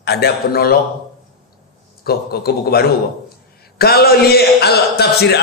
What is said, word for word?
Ada penolong kok kok buku baru kok. Kalau lihat al tafsir